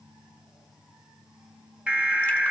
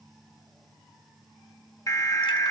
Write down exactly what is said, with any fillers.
(no speech)